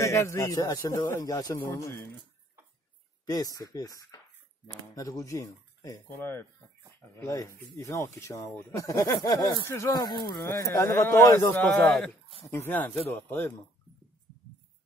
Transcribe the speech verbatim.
Accendo, accendo un... P S, P S. No. È tuo cugino. Eh. Con la F. La F. I finocchi c'è una volta. Eh, ci sono pure. Eh, hanno fatto ora e sono sposati. In finanza, dove? A Palermo?